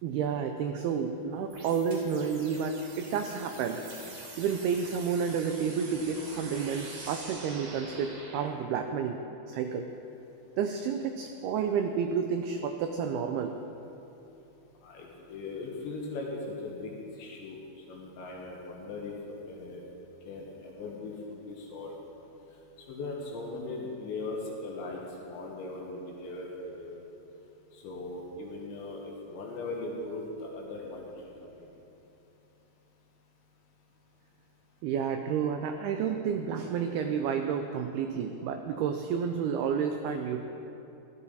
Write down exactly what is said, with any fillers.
Yeah, I think so. Not always knowingly, but it does happen. Even paying someone under the table to get something done faster can be considered part of the black money cycle. The system gets spoiled when people think shortcuts are normal. I, it feels like it's such a big issue. Sometimes I wonder if uh, it can ever be fully solved. So there are so many layers uh, like small level, mid level. Uh, so even uh, if one level improves, the other might not happen. Yeah, true. And I I don't think black money can be wiped out completely, but because humans will always find you